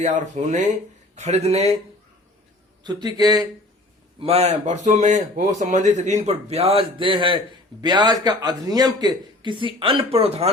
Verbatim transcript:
तैयार होने, खरीदने, छुट्टी के वर्षों में हो संबंधित ऋण पर ब्याज दे है। ब्याज का अधिनियम के किसी अन्य प्रावधान